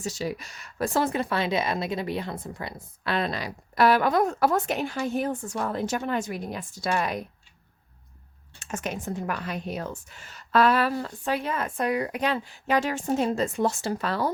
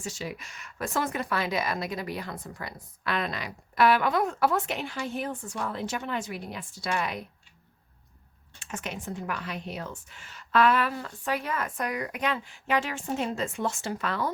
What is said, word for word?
issue, but someone's going to find it and they're going to be a handsome prince. I don't know. Um, I was, I was getting high heels as well in Gemini's reading yesterday. I was getting something about high heels. Um, so yeah, so again, the idea of something that's lost and found.